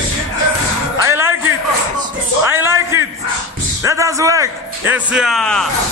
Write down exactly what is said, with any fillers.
I like it. I like it. Let us work. Yes, yeah.